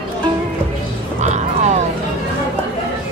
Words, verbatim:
Wow.